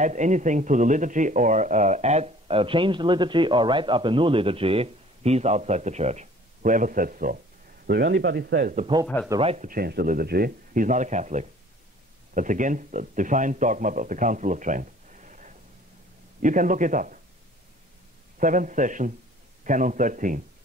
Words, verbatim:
add anything to the liturgy or uh, add, uh, change the liturgy or write up a new liturgy, he's outside the church, whoever says so. So if anybody says the Pope has the right to change the liturgy, he's not a Catholic. That's against the defined dogma of the Council of Trent. You can look it up. Seventh session, Canon thirteen.